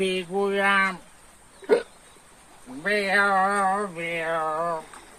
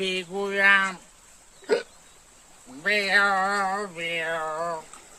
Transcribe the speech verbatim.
Biguyan, Bill, Bill.